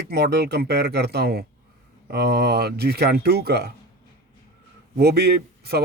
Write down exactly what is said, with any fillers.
एक model compare करता हूँ जी कैन टू का, वो भी